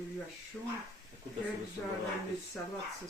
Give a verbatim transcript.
Гуляшом, як жарений салат со